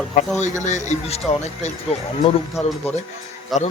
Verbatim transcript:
ভাটা হয়ে গেলে এই বিষটা অনেকটাই পুরো অন্য রূপ ধারণ করে। কারণ